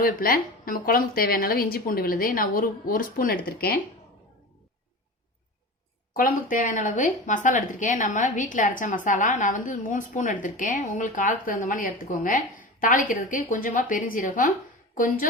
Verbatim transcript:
கருவேப்பிலை, நம்ம குழம்புக்கு தேவையான அளவு இஞ்சி பூண்டு விழுது நான் ஒரு ஒரு ஸ்பூன் எடுத்திருக்கேன். குழம்புக்கு தேவையான அளவு மசாலா எடுத்திருக்கேன். நம்ம வீட்டில் அரைச்ச மசாலா நான் வந்து மூணு ஸ்பூன் எடுத்திருக்கேன். உங்களுக்கு காரத்துக்கு தகுந்த மாதிரி எடுத்துக்கோங்க. தாளிக்கிறதுக்கு கொஞ்சமாக பெருஞ்சீரகம், கொஞ்சம்